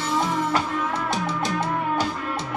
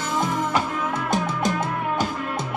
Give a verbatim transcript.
(no speech)